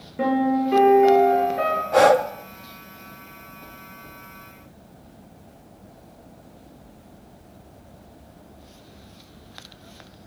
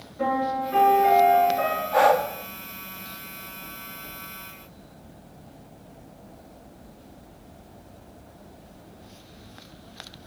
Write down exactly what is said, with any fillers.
(no speech)